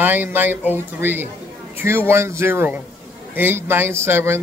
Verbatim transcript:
nine nine zero three, two one zero, eight nine seven.